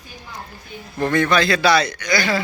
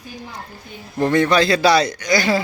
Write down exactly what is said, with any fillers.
บ่มีไผเฮ็ดได้